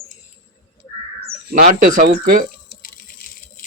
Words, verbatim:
நாட்டு சவுக்கு